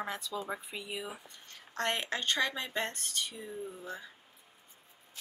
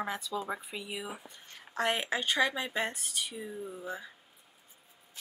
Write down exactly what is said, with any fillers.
formats will work for you. I, I tried my best to